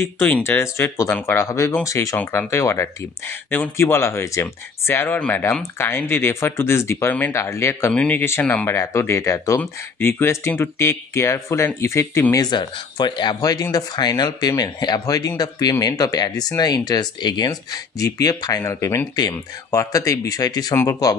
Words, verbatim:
অতিরিক্ত interest rate প্রদান করা হবে এবং সেই সংক্রান্ত এই অর্ডারটি। দেখুন কি বলা হয়েছে, sir or madam kindly refer to this department earlier communication number এত ডেট এত requesting to take careful and effective measure for avoiding the final payment avoiding the payment of additional interest against GPF final payment claim. অর্থাৎ এই বিষয়টি সম্পর্কে